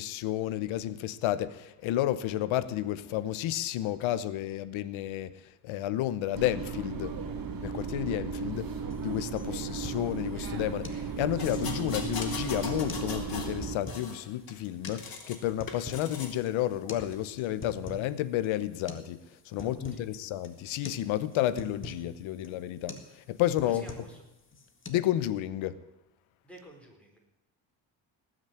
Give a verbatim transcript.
di case infestate, e loro fecero parte di quel famosissimo caso che avvenne eh, a Londra, ad Enfield, nel quartiere di Enfield, di questa possessione, di questo demone, e hanno tirato giù una trilogia molto molto interessante. Io ho visto tutti i film che per un appassionato di genere horror, guarda, ti posso dire la verità, sono veramente ben realizzati, sono molto interessanti, sì sì, ma tutta la trilogia, ti devo dire la verità. E poi sono The Conjuring.